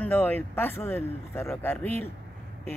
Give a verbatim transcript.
El paso del ferrocarril